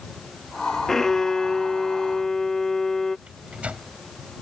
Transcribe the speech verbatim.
(no speech)